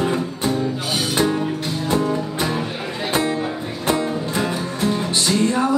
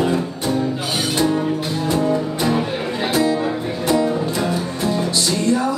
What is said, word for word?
See how